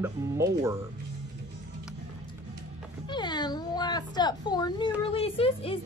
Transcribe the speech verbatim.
more. And last up for new releases is